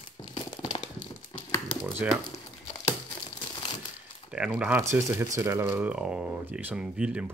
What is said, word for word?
Prøv at se her. Der er nogen, der har testet headset allerede, og de er ikke sådan vildt imponeret.